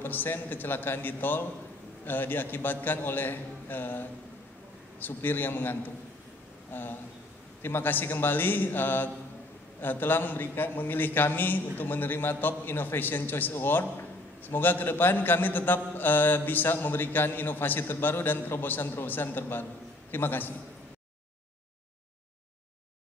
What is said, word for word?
persen kecelakaan di tol uh, diakibatkan oleh uh, supir yang mengantuk. Uh, terima kasih kembali uh, uh, telah memberikan, memilih kami untuk menerima Top Innovation Choice Award. Semoga ke depan kami tetap uh, bisa memberikan inovasi terbaru dan terobosan-terobosan terbaru. Terima kasih.